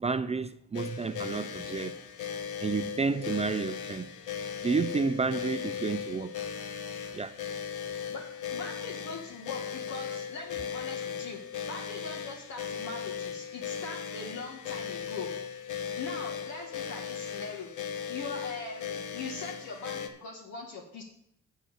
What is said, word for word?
boundaries most time are not observed, and you tend to marry your friend, do you think boundary is going to work? Yeah. But boundary is going to work because let me be honest with you, boundary don't just start in marriages. It starts a long time ago. Now let's look at this scenario. You um you set your boundary because you want your peace